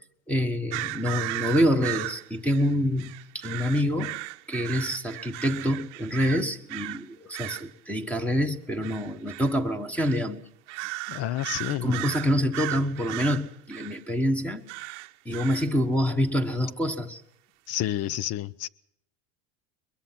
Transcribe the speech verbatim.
eh, no, no veo redes. Y tengo un, un amigo que él es arquitecto en redes, y, o sea, se dedica a redes, pero no, no toca programación, digamos. Ah, sí. Como cosas que no se tocan, por lo menos en mi experiencia. Y vos me decís que vos has visto las dos cosas. Sí, sí, sí.